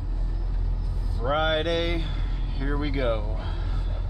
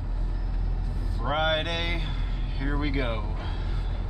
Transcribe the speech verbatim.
Friday, here we go.